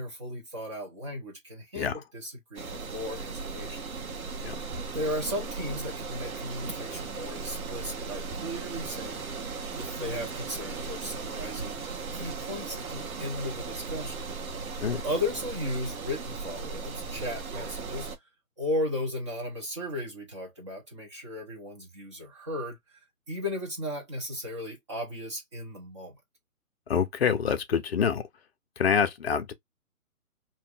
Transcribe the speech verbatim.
carefully thought out language can handle yeah. disagreement or explanation. Yeah. There are some teams that can make communication more explicit by clearly saying if they have concerns or summarizing key points at the end of the discussion. Mm. Others will use written follow-ups, chat messages, or those anonymous surveys we talked about to make sure everyone's views are heard, even if it's not necessarily obvious in the moment. Okay, well, that's good to know. Can I ask now,